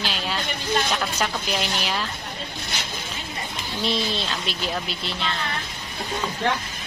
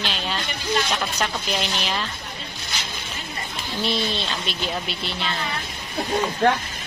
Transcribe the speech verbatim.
ya. Cakep-cakep ya ini ya. Ini A B G A B G-nya.